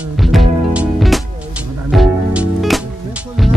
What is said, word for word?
(no speech)